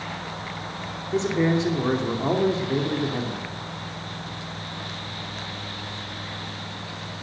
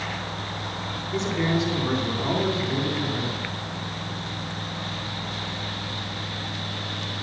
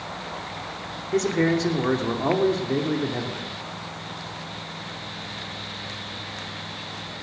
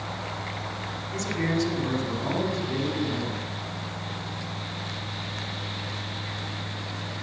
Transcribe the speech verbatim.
His advancing words were always vivid and eloquent.